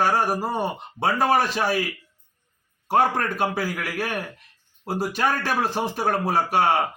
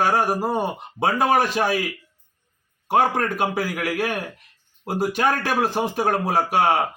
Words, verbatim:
ಅದನ್ನು ಬಂಡವಾಳಶಾಹಿ ಕಾರ್ಪೊರೇಟ್ ಕಂಪನಿಗಳಿಗೆ ಒಂದು ಚಾರಿಟೇಬಲ್ ಸಂಸ್ಥೆಗಳ ಮೂಲಕ